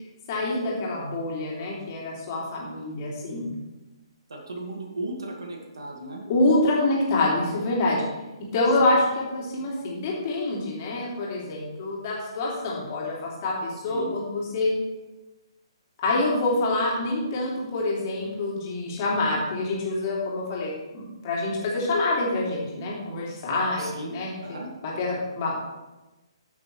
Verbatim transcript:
Sair daquela bolha, né, que era só a família, assim. Ultra conectado, isso é verdade. Então eu acho que aproxima sim. Depende, né, por exemplo, da situação, pode afastar a pessoa quando você aí eu vou falar nem tanto, por exemplo, de chamada, porque a gente usa, como eu falei, pra gente fazer chamada entre a gente, né, conversar e, né, bater uma